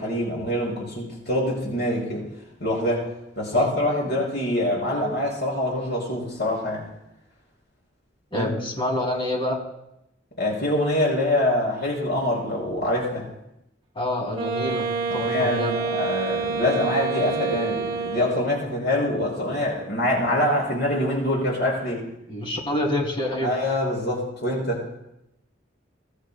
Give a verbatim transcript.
حنين اغنيه لام كلثوم تتردد في دماغي كده لوحدها. بس اكتر واحد دلوقتي معلق معايا الصراحه هو جورج وسوف الصراحه يعني. يعني بتسمع له اغاني ايه بقى؟ آه، في اغنيه اللي هي حلف القمر لو عارفها. اه جميلة اغنيه مفضلة. آه، لازقه معايا دي اخر آه، دي اكتر اغنيه فاكرها له واكتر اغنيه معايا- معلقه معايا في دماغي اليومين دول كده مش عارف ليه. مش راضية تمشي، ايوه. ايوه بالظبط. وانت؟